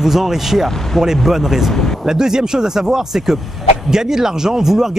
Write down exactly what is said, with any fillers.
vous enrichir pour les bonnes raisons. La deuxième chose à savoir, c'est que gagner de l'argent, vouloir